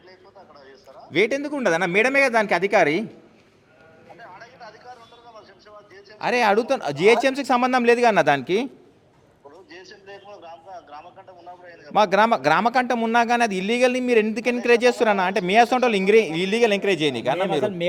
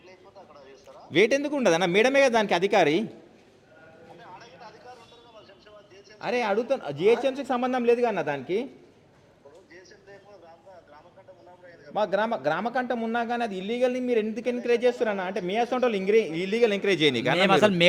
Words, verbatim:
Wait ఎందుకు ఉండదు అన్న? మేడమే కదా దానికి అధికారి. అరే అడుగుతాను, జిహెచ్ఎంసీకి సంబంధం లేదు కన్నా దానికి. మా గ్రామ గ్రామకంఠం ఉన్నా కానీ అది ఇల్లీగల్ని మీరు ఎందుకు ఎంకరేజ్ చేస్తున్నారన్న? అంటే మీ అసలు ఇల్లీగల్ ఎంకరేజ్ చేయండి కానీ